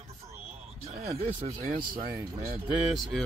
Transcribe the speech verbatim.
Man, this is insane, man. This is